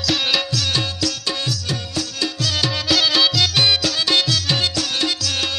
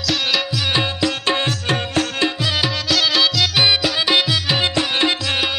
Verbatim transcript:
(no speech)